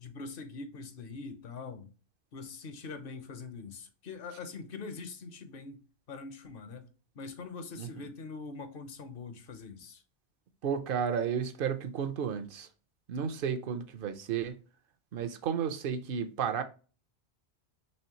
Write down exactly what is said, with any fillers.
de prosseguir com isso daí e tal, que você se sentiria bem fazendo isso. Porque, a- assim, porque não existe se sentir bem parando de fumar, né? Mas quando você se vê Uhum. tendo uma condição boa de fazer isso. Pô, cara, eu espero que quanto antes. Não sei quando que vai ser, mas como eu sei que parar